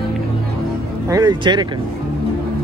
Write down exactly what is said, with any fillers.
చేరేకండి.